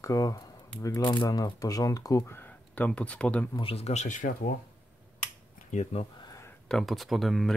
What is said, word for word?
Wszystko wygląda na w porządku. Tam pod spodem, może zgaszę światło jedno, tam pod spodem